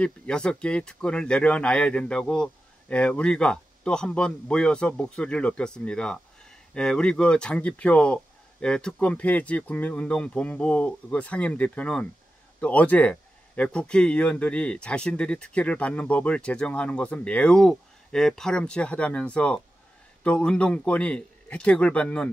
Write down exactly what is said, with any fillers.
여섯 개의 특권을 내려놔야 된다고 우리가 또 한번 모여서 목소리를 높였습니다. 우리 그 장기표 특권 폐지 국민운동본부 그 상임대표는 또 어제 국회의원들이 자신들이 특혜를 받는 법을 제정하는 것은 매우 파렴치하다면서 또 운동권이 혜택을 받는